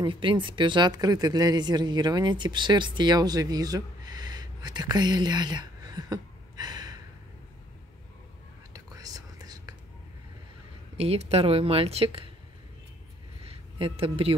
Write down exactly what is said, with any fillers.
Они, в принципе, уже открыты для резервирования. Тип шерсти я уже вижу. Вот такая ляля. Вот такое солнышко. И второй мальчик. Это брюк.